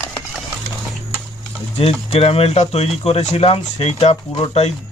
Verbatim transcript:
যে ক্যারামেলটা তৈরি করেছিলাম সেইটা পুরোটাই